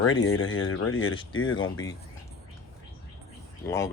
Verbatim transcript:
radiator here, the radiator still gonna be longer.